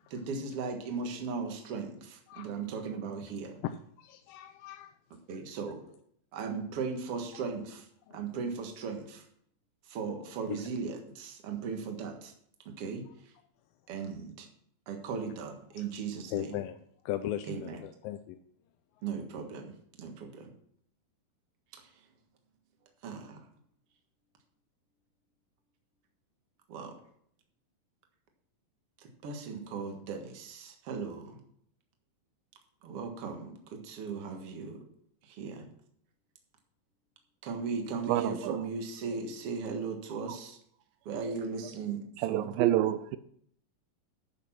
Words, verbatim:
Th- This is like emotional strength that I'm talking about here. Okay, so I'm praying for strength. I'm praying for strength, for for resilience. I'm praying for that. Okay, and I call it out in Jesus' name. Amen. God bless you, Amen. Mentor. Thank you. No problem. No problem. Ah, wow. The person called Dennis. Hello. Welcome. Good to have you here. Can we can we hear from you? Say say hello to us. Where are you listening Hello, from? hello.